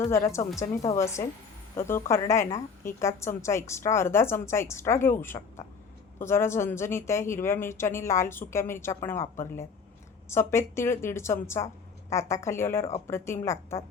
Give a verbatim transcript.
जरा चमचमीत हवं असेल तर तो खरडा आहे ना एकाच चमचा एक्स्ट्रा, अर्धा चमचा एक्स्ट्रा घेऊ शकता. तो जरा झणझणीत आहे. हिरव्या मिरच्या आणि लाल सुक्या मिरच्या पण वापरल्या. सफेद तीळ दीड चमचा, दाताखाली आल्यावर अप्रतिम लागतात.